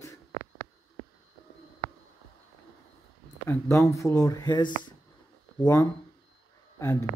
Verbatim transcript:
and down floor has one and